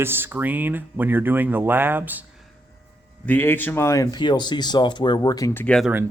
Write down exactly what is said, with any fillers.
this screen when you're doing the labs. The H M I and P L C software working together in